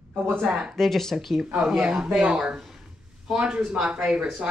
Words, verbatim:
Oh, what's that? They're just so cute. Oh, yeah, um, they yeah. are. Haunter's my favorite, so